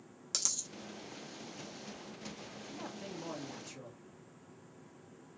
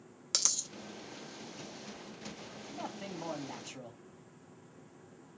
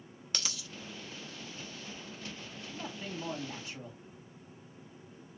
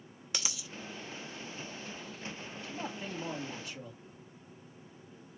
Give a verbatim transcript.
Nothing more natural.